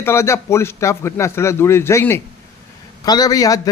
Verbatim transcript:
Talaja police staff ઘટના સ્થળે દોડી જઈને કાર્યવાહી હાથ